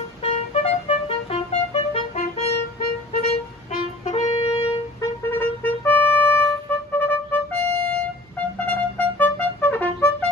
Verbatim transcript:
(no speech)